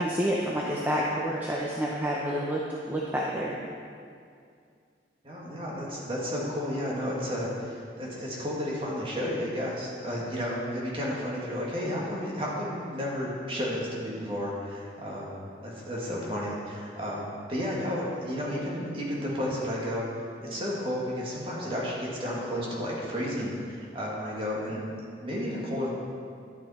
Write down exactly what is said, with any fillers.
can see it from like his back porch. I just never had really looked looked back there. Yeah, yeah, that's that's so cool. Yeah, no, it's uh, it's it's cool that he finally showed you, I guess. Uh, you know, it'd be kind of funny if you're like, hey, how come how come you never showed this to me before? Um, that's that's so funny. Um, but yeah, no, you know, even even the place that I go, it's so cool because sometimes it actually gets down close to like freezing uh, when I go, and maybe even colder